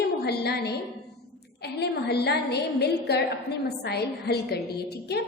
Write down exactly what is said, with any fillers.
मोहल्ला ने अहले मोहल्ला ने मिलकर अपने मसाइल हल कर लिए। ठीक है,